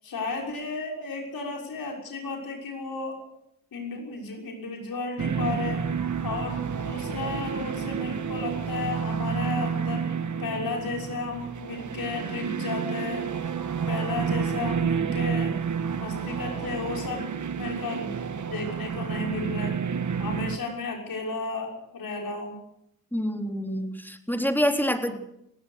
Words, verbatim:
शायद ये एक तरह से अच्छी बात है कि वो इंडिविजुअलिटी पा रहे हैं। और दूसरा रूप से मेरे को लगता है हमारे अंदर पहला जैसे हम मिलके ट्रिप जाते हैं, पहला जैसे हम मिलके मस्ती करते हैं, वो सब मेरे को देखने को नहीं मिल रहा है। हमेशा मैं अकेला रह रहा हूँ। हम्म, मुझे भी ऐसी लगता